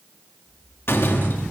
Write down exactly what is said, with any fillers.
(no speech)